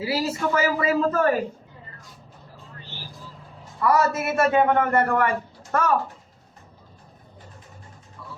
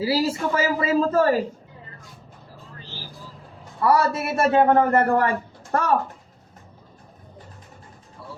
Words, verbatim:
Nilinis ko pa yung frame mo to eh. Oo, oh, tingin to. Diyan ko na magagawan. To!